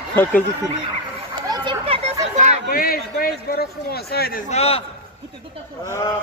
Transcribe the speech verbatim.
Fac căzut film. Băieți, băieți, vă rog frumos, haideți, da?